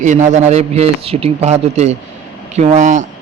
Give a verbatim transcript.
येणार जाणारे हे शूटिंग पाहत होते किंवा